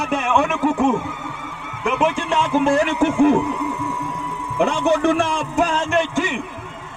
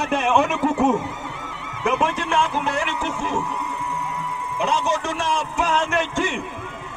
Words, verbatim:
da wani kuku da bakin da kuma wani kuku rago duna ba hanaki